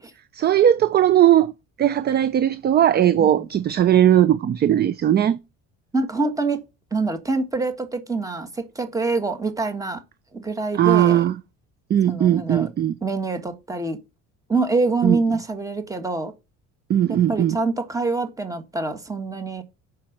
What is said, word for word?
そういうところので働いてる人は英語をきっと喋れるのかもしれないですよね。なんか本当に、なんだろう、テンプレート的な接客英語みたいなぐらいで、ああ、うんその、うんなんだろう、うんメニュー取ったりの英語はみんな喋れるけど、うんうんやっぱりちゃんと会話ってなったらそんなに